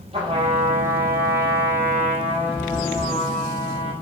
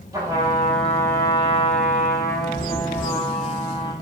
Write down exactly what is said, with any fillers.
(no speech)